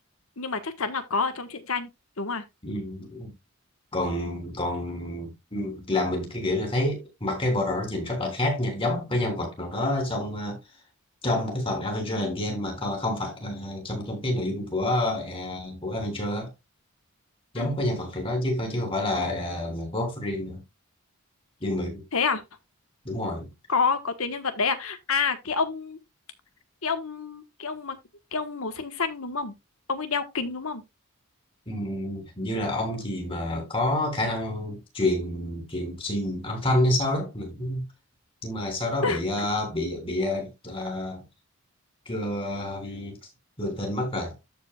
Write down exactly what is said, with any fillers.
Nhưng mà chắc chắn là có ở trong truyện tranh, đúng rồi. Ừm, còn còn làm mình cái kiểu là thấy mặc cái bộ đồ nó nhìn rất là khác nha, giống cái nhân vật nào đó trong ờ, trong cái phần Avenger Endgame mà co- không phải ờ, trong trong cái nội dung của ờ, của Avenger á. Ừ. Giống cái nhân vật nào đó chứ không chứ không phải là ờ, là Wolverine nữa. Nhưng mà Thế à? đúng rồi. Có có tuyến nhân vật đấy à? À cái ông cái ông cái ông mặc cái ông màu xanh xanh đúng không? Ông ấy đeo kính đúng không? Ừm, hình như là ông gì mà có khả năng truyền truyền truyền âm thanh hay sao đó. Mình- nhưng mà sau đó bị ờ, bị bị uh, quên tên mất rồi.